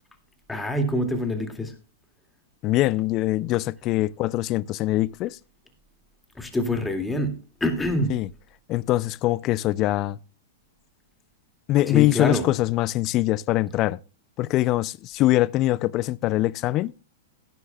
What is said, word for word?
Ay, ¿cómo te fue en el ICFES? Bien, yo, yo saqué cuatrocientos en el ICFES. Usted fue re bien. Sí, entonces como que eso ya me, me Sí, hizo las claro. cosas más sencillas para entrar. Porque digamos, si hubiera tenido que presentar el examen,